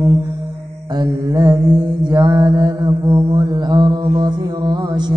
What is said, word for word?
الذي جعل لكم الأرض فراشا